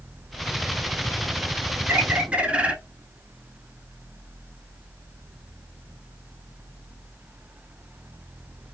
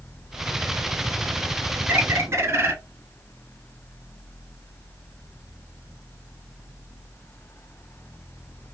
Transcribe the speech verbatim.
(no speech)